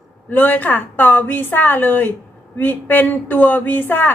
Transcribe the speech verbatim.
เลยค่ะต่อวีซ่าเลยเป็นตัววีซ่า